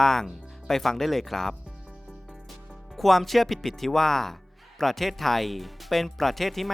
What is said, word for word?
บ้างไปฟังได้เลยครับความเชื่อผิดๆที่ว่าประเทศไทยเป็นประเทศที่